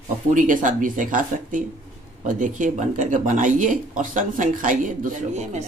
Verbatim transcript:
और पूरी के साथ भी इसे खा सकती है। और देखिए बन करके बनाइए और संग संग खाइए दूसरों को।